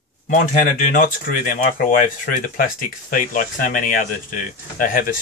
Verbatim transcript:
Montana do not screw their microwave through the plastic feet like so many others do. They have a